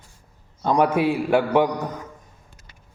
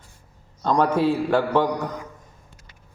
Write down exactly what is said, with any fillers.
આમાંથી લગભગ